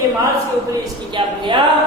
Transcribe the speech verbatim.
Mars के ऊपर इसकी क्या प्रक्रिया